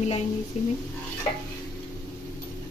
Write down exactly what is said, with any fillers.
मिलाएंगे इसी में।